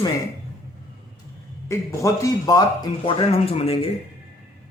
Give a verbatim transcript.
में एक बहुत ही बात इंपॉर्टेंट हम समझेंगे